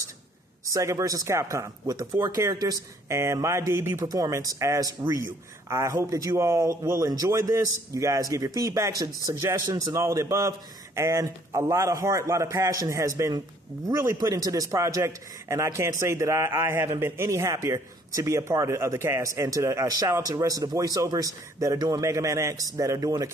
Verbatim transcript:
Sega versus. Capcom with the four characters and my debut performance as Ryu. I hope that you all will enjoy this. You guys give your feedback, suggestions, and all the above. And a lot of heart, a lot of passion has been really put into this project. And I can't say that I, I haven't been any happier to be a part of, of the cast. And to the, uh, shout out to the rest of the voiceovers that are doing Mega Man X, that are doing the